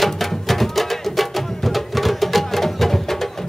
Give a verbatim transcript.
(no speech)